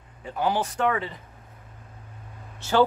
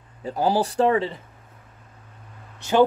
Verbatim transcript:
It almost started. Choke.